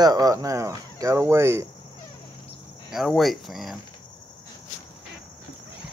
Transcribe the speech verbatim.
out right now. Gotta wait. Gotta wait, fam.